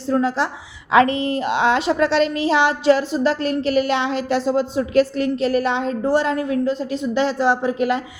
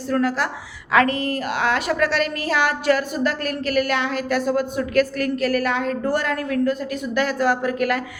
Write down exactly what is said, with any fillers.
विसरू नका। आणि अशा प्रकारे मी ह्या चेअरसुद्धा क्लीन केलेल्या आहेत, त्यासोबत सुटकेस क्लीन केलेला आहे। डोअर आणि विंडोसाठी सुद्धा ह्याचा वापर केला आहे।